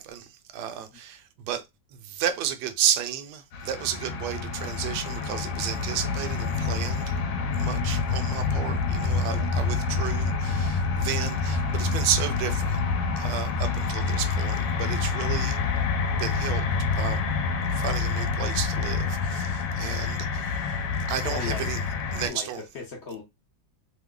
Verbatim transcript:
Uh, but that was a good seam. That was a good way to transition because it was anticipated and planned much on my part. You know, I, I withdrew then, but it's been so different uh, up until this point. But it's really been helped by finding a new place to live. And I don't have any next door. Like the physical